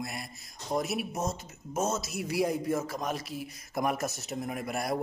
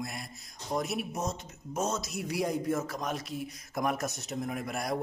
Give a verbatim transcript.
हैं और यानी बहुत बहुत ही वीआईपी और कमाल की कमाल का सिस्टम इन्होंने बनाया हुआ